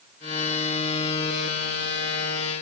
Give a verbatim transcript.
(no speech)